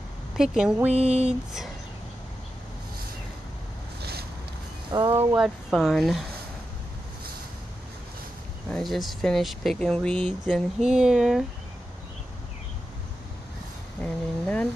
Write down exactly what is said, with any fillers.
picking weeds. Oh, what fun. I just finished picking weeds in here and in that